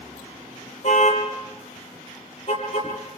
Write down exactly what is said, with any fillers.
(no speech)